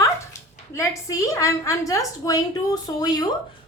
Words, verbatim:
Let's see. I'm, I'm just going to show you